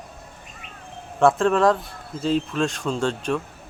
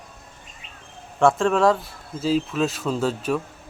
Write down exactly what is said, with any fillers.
রাত্রেবেলার যে এই ফুলের সৌন্দর্য